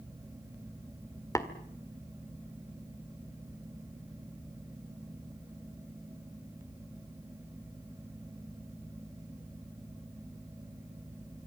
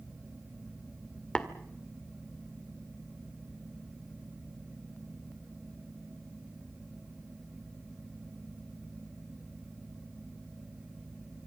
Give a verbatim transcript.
(no speech)